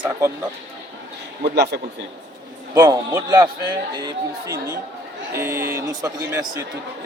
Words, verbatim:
Ça comme note. Mot de la fin pour le finir. Bon, mot de la fin et pour le finir, et nous souhaitons remercier tout